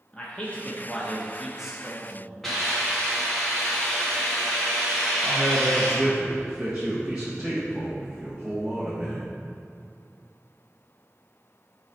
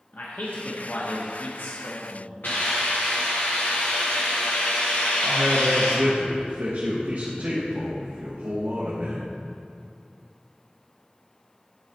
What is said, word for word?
I hate it while it keeps spreading. I have that with you to fix you a piece of tape home if you'll hold on a minute.